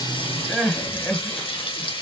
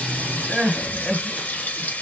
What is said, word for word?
(no speech)